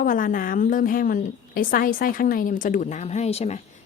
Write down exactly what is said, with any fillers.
เวลาน้ำเริ่มแห้งมันไอ้ไส้ไส้ข้างในเนี่ยมันจะดูดน้ำให้ใช่ไหม